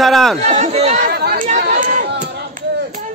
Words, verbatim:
Saran.